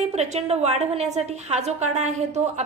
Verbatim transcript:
प्रचंड वाढ होण्यासाठी हा जो काढा आहे तो